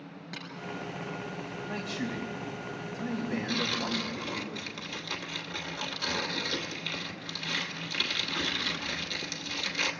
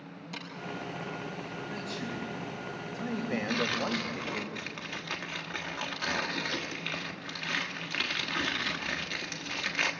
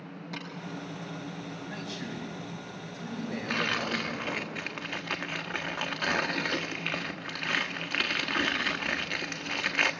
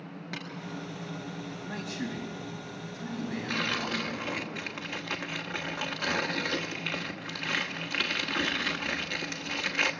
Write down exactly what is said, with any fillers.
Actually, three bands of one band.